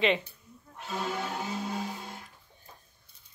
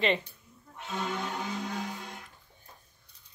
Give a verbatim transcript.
Okay.